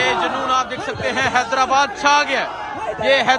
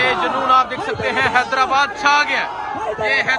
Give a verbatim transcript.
जुनून आप देख सकते हैं, हैदराबाद छा गया। ये